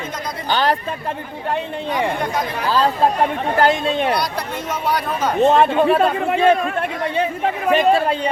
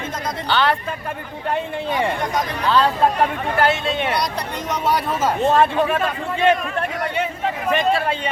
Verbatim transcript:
आज तक कभी टूटा ही नहीं है, आज तक कभी टूटा ही नहीं है, आज तक नहीं हुआ, वो आज होगा, वो आज होगा। तो खुदा गिरवाइए, फ्रैक्चर करवाइए।